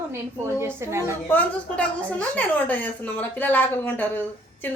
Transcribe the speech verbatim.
నేను ఫోన్ చేస్తున్నా ఫోన్ చూసుకుంటా కూర్చున్నా నేను వంట చేస్తున్నా. మన పిల్లలు ఆకలి కొంటారు.